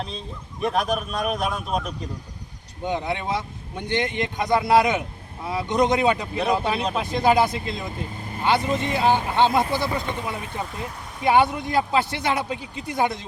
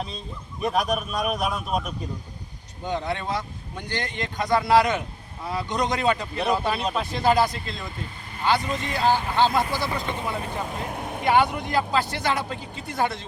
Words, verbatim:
आम्ही एक हजार नारळ झाडांचं वाटप केलं होतं. बरं, अरे वा. म्हणजे एक हजार नारळ घरोघरी वाटप केलं होतं आणि पाचशे झाडं असे केले होते. आज रोजी हा महत्त्वाचा प्रश्न तुम्हाला विचारतोय की आज रोजी या पाचशे झाडापैकी किती झाडं